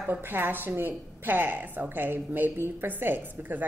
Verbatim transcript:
a passionate past, okay? Maybe for sex, because